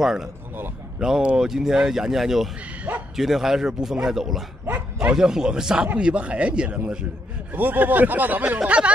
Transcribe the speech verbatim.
块了，碰到了。然后今天研究研究，决定还是不分开走了。好像我们仨不把海燕姐扔了似的。不不不，他把咱们扔了。